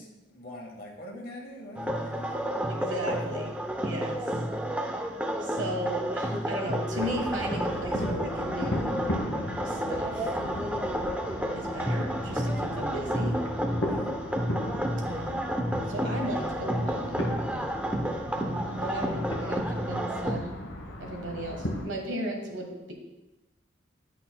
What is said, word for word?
One, like, what are we gonna do? Exactly, yes. So, I don't know, to me, finding a place where we can do stuff is better, just to keep them busy. So I went to the book. But I would have convinced everybody else. My parents would be